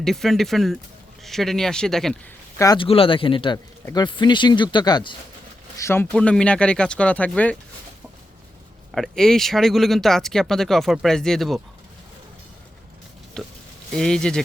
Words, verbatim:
Different different শেডে নিয়ে আসছি। দেখেন কাজগুলো দেখেন, এটার একবার ফিনিশিং যুক্ত কাজ, সম্পূর্ণ মিনাকারি কাজ করা থাকবে। আর এই শাড়িগুলো কিন্তু আজকে আপনাদেরকে অফার প্রাইস দিয়ে দেবো। তো এই যে